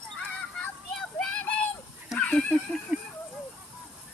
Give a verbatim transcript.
Help you, Granny!